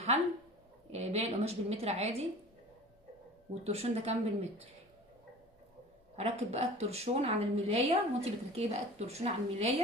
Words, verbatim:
حل باقي القماش بالمتر عادي، والترشون ده كان بالمتر. هركب بقى الترشون على الملايه، وانتي بتركبي بقى الترشون على الملايه